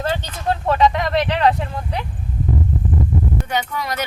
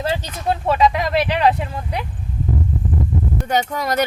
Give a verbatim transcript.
এবার কিছুক্ষণ ফোটাতে হবে এটা রসের মধ্যে। তো দেখো আমাদের